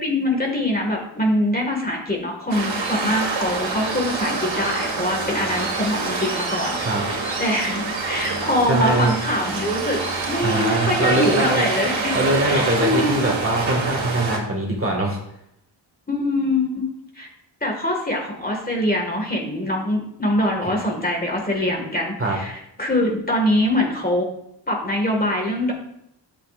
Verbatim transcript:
วินมันก็ดีนะแบบมันได้ภาษาอังกฤษเนาะคนส่วนมากเขาก็พูดภาษาอังกฤษได้เพราะว่าเป็นอาณานิคมของอังกฤษมาก่อนครับแต่พอใช่มาฟังข่าวรู้สึกอ่าไม่เราได้เริ่มน่าอะไรเลยเราเริ่มน่าจะไปประเทศที่แบบว่าค่อนข้างพัฒนากว่านี้ดีกว่าเนาะอืมแต่ข้อเสียของออสเตรเลียเนาะเห็นน้องน้องดอนบอกว่าสนใจไปออสเตรเลียเหมือนกันครับคือตอนนี้เหมือนเขาปรับนโยบายเรื่อง